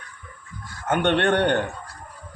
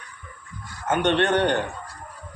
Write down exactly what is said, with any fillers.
அந்த வேரை